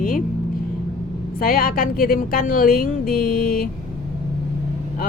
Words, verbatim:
Saya akan kirimkan link di